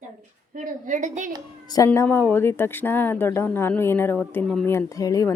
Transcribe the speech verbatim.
ಸಣ್ಣವ ಓದಿದ ತಕ್ಷಣ ದೊಡ್ಡವ ನಾನು ಏನಾರ ಓದ್ತೀನಿ ಮಮ್ಮಿ ಅಂತ ಹೇಳಿ